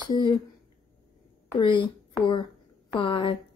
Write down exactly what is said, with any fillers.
two, three, four, five,